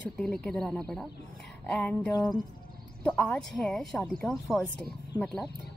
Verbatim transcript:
छुट्टी लेके इधर आना पड़ा। एंड uh, तो आज है शादी का फर्स्ट डे, मतलब